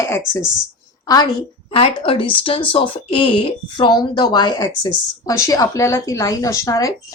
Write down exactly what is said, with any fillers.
Axis आणि at a distance of A from the Y axis अशी आपल्याला ती लाईन असणार आहे.